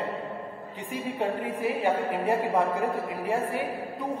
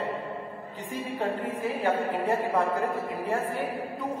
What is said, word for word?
किसी भी कंट्री से या फिर इंडिया की बात करें तो इंडिया से दो